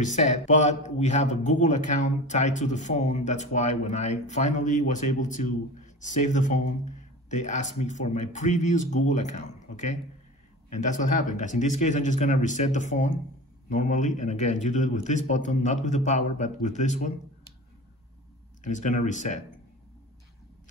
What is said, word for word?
reset, but we have a Google account tied to the phone. That's why when I finally was able to save the phone, they asked me for my previous Google account, okay? And that's what happened, guys. In this case, I'm just gonna reset the phone normally. And again, you do it with this button, not with the power, but with this one. And it's gonna reset.